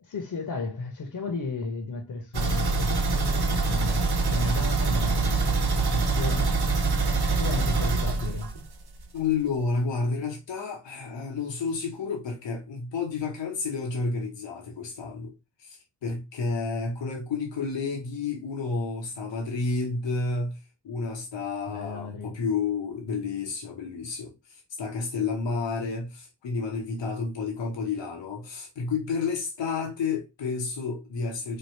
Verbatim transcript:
Sì, sì, dai, beh, cerchiamo di, di mettere su. Allora, guarda, in realtà eh, non sono sicuro perché un po' di vacanze le ho già organizzate quest'anno. Perché con alcuni colleghi uno sta a Madrid, una Bella sta un po' Madrid. più bellissimo, bellissimo. Sta a Castellammare, quindi mi hanno invitato un po' di qua, un po' di là, no? Per cui per l'estate penso di essere